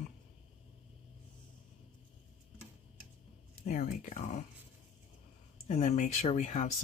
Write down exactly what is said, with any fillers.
There we go. And then make sure we have some